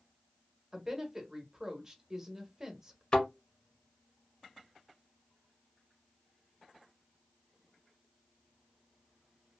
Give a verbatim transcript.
A benefit reproached is an offense.